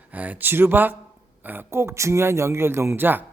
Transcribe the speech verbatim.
지루박 꼭 중요한 연결 동작